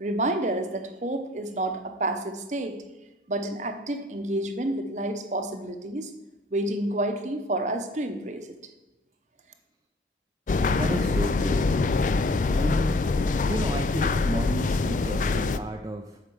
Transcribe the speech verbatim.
remind us that hope is not a passive state, but an active engagement with life's possibilities, waiting quietly for us to embrace it. That is so true. And you know, I think modern thinking forget the art of